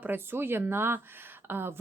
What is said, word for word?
працює на